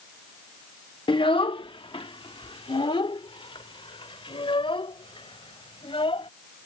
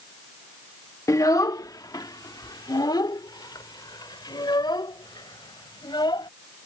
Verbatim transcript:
No. No. No. No.